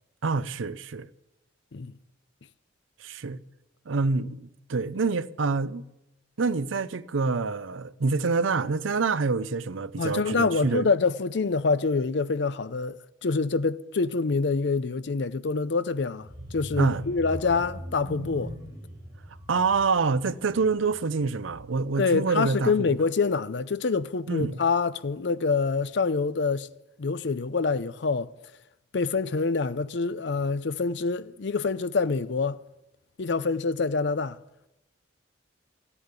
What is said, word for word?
啊，是是，嗯，是，嗯，对，那你啊，那你在这个你在加拿大，那加拿大还有一些什么比啊，加拿较值得大我住的去的？这附近的话，就有一个非常好的，就是这边最著名的一个旅游景点，就多伦多这边啊，就是古啊？力拉加大瀑布。哦，在在多伦多附近是吗？我我对，听过这它是跟美个大瀑布。国接壤的，就这个瀑布，嗯，它从那个上游的流水流过来以后，被分成两个支，呃，就分支，一个分支在美国，一条分支在加拿大。